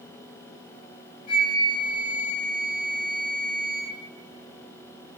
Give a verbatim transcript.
(no speech)